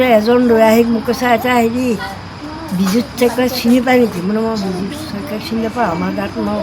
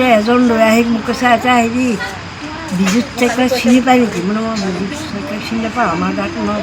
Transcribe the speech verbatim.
এজন ল'ৰাই আহি মোক কৈছে এটা হেৰি বিদ্যুৎ চাইকেল চিনি পায় নেকি? মানে মই বিদ্যুৎ চাইকেল চিনি নাপাওঁ, আমাৰ গাঁৱত মই